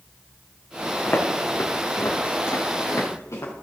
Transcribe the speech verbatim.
(no speech)